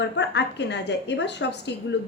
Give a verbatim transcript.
পরপর আটকে না যায়। এবার সব স্টিকগুলো